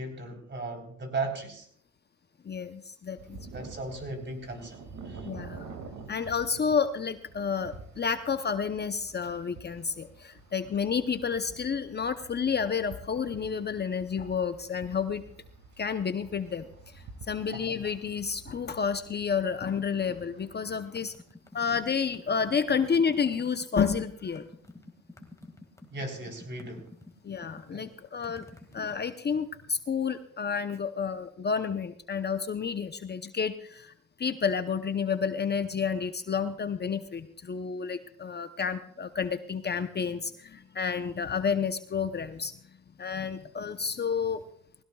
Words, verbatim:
uh, the batteries. Yes, that is That's true. also a big concern. Yeah, and also like uh, lack of awareness, uh, we can say, like many people are still not fully aware of how renewable energy works and how it can benefit them. Some believe it is too costly or unreliable. Because of this, uh, they uh, they continue to use fossil fuel. Yes, yes, we do. Yeah, like uh, uh, I think school and go- uh, government and also media should educate people about renewable energy and its long-term benefit through like uh, camp uh, conducting campaigns and uh, awareness programs, and also